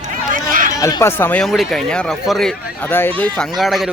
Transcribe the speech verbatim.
അല്പസമയം കൂടി കഴിഞ്ഞാൽ റഫറി, അതായത് സംഘാടകർ